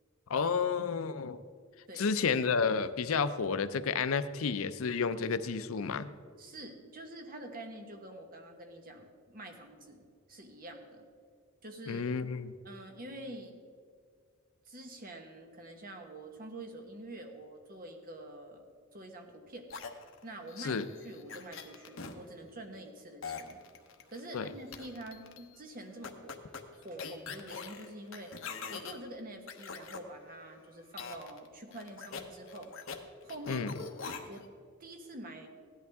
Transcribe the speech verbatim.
哦，之对。前的比较火的这个 N F T 也是用这个技术吗？是，就是它的概念就跟我刚刚跟你讲卖房子是一样的，就是嗯嗯，因为之前可能像我创作一首音乐，我做一个做一张图片，那我卖出去是，我就卖出去嘛，我只能赚那一次的钱。可是 对，N F T 它之前这么火红的原因，就是因为我做这个 N F T，然后把它就是放到区块链上面之后，后面嗯我第一次买。